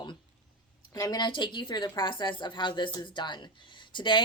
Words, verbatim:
And I'm going to take you through the process of how this is done. Today